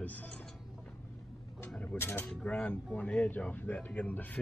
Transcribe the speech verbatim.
I would have to grind one edge off of that to get them to fit.